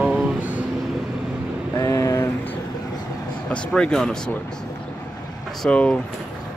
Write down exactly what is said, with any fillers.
and a spray gun of sorts. So